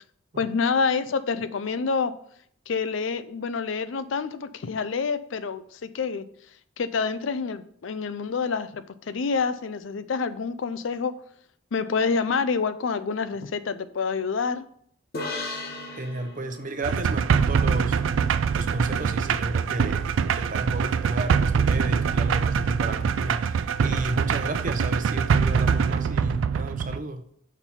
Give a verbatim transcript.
Pues nada, eso te recomiendo que leer, bueno, leer no tanto porque ya lees, pero sí que, que te adentres en el, en el mundo de las reposterías. Si necesitas algún consejo, me puedes llamar, igual con alguna receta te puedo ayudar. Genial, pues mil gracias, me apunto los, los consejos y seguro que intentaremos mejorar nuestra idea y dedicarle algo más tiempo para continuar. Y muchas gracias, a ver si te ayuda algo más y nada, un saludo.